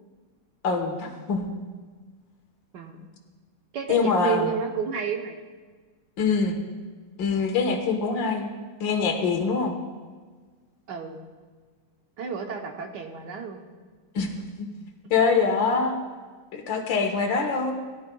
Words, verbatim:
Ừ. Ờ, cái cái Nhưng nhạc phim mà, trong đó cũng hay á. ừm, ừm, cái nhạc phim cũng hay, nghe nhạc ghiền, đúng hông? Ừ, mấy bữa tao tập thở kèn bài đó luôn. Ghê vậy! Thở kèn bài đó luôn?